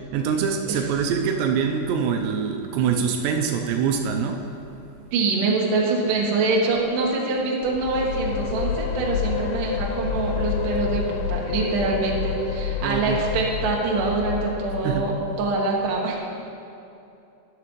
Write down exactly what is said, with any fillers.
Entonces, se puede decir que también como el, como el suspenso te gusta, ¿no? Sí, me gusta el suspenso. De hecho, no sé si has visto novecientos once, pero siempre me deja como los pelos de punta, literalmente, a la Ok. expectativa durante todo, toda la trama.